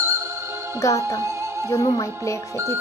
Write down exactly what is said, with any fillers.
Gata, eu nu mai plec, fetiță.